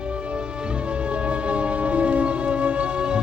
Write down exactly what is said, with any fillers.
(no speech)